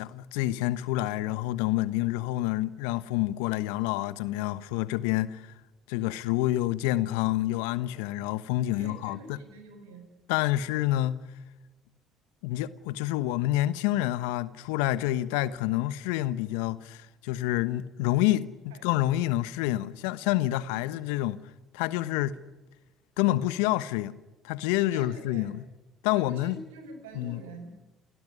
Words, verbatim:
想的，自己先出来，然后等稳定之后呢，让父母过来养老啊，怎么样？说这边这个食物又健康又安全，然后风景又好。但但是呢，你就我就是我们年轻人哈，出来这一代可能适应比较，就是容易更容易能适应。像像你的孩子这种，他就是根本不需要适应，他直接就是适应了。但我们，嗯。